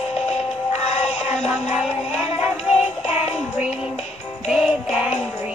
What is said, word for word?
I'm a melon and I'm big and green, big and green.